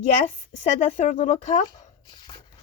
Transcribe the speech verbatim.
Yes, said the third little cup.